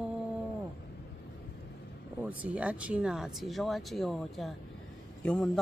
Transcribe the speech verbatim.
ô gì á chi nà chỉ rõ chi ô chả dùng mình